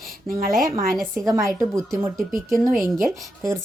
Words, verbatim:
നിങ്ങളെ മാനസികമായിട്ട് ബുദ്ധിമുട്ടിപ്പിക്കുന്നുവെങ്കിൽ തീർച്ചയായും